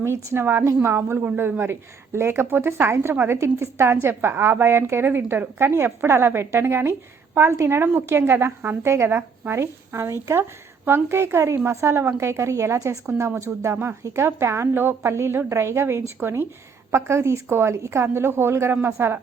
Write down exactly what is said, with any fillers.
మీ ఇచ్చిన వార్నింగ్ మామూలుగా ఉండదు మరి. లేకపోతే సాయంత్రం అదే తినిపిస్తా అని చెప్పా, ఆ భయానికైనా తింటారు. కానీ ఎప్పుడు అలా పెట్టాను, కానీ వాళ్ళు తినడం ముఖ్యం కదా, అంతే కదా మరి. ఇక వంకాయ కర్రీ, మసాలా వంకాయ కర్రీ ఎలా చేసుకుందామో చూద్దామా. ఇక ప్యాన్లో పల్లీలు డ్రైగా వేయించుకొని పక్కకు తీసుకోవాలి. ఇక అందులో హోల్ గరం మసాలా